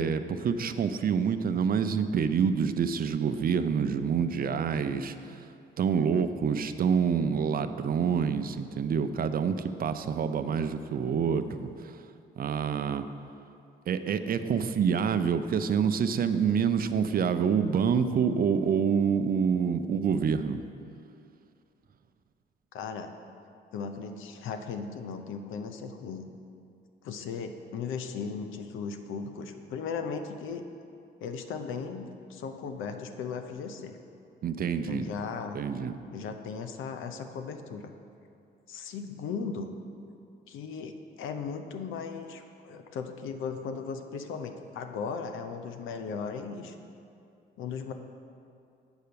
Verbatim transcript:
É, porque eu desconfio muito, ainda mais em períodos desses governos mundiais tão loucos, tão ladrões, entendeu? Cada um que passa rouba mais do que o outro. Ah, é, é, é confiável, porque assim, eu não sei se é menos confiável o banco ou, ou o, o governo. Cara, eu acredito, acredito não, tenho plena certeza. Você investir em títulos públicos, primeiramente que eles também são cobertos pelo F G C. Então Entendi, já, entendi. já tem essa, essa cobertura. Segundo, que é muito mais. Tanto que vo- quando você, principalmente agora, é um dos melhores, um dos